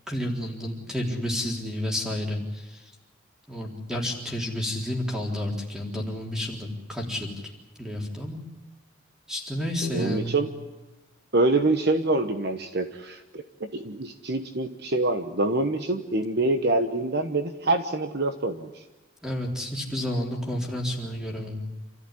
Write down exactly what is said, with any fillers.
Cleveland'ın tecrübesizliği vesaire. Orada, gerçi tecrübesizliği mi kaldı artık yani Donovan Mitchell'da kaç yıldır playoff'ta ama. İşte neyse Donovan yani. Mitchell öyle bir şey gördüm ben işte. Tweet bir şey vardı. Donovan Mitchell N B A'ye geldiğinden beri her sene playoff'ta oynamış. Evet, hiçbir zaman da konferans finali göremedim.